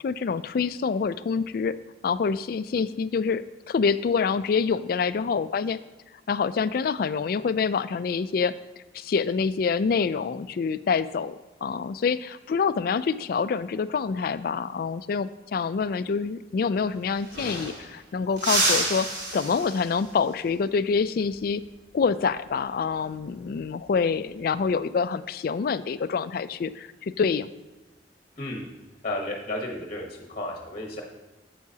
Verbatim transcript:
就是这种推送或者通知，啊，或者信信息就是特别多，然后直接涌进来之后，我发现，哎，好像真的很容易会被网上的一些写的那些内容去带走。啊，所以不知道怎么样去调整这个状态吧。嗯，所以我想问问，就是你有没有什么样的建议，能够告诉我说，怎么我才能保持一个对这些信息过载吧？嗯，嗯会，然后有一个很平稳的一个状态去去对应。嗯，呃，了了解你的这个情况啊，想问一下，